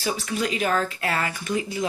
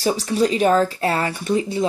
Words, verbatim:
So it was completely dark and completely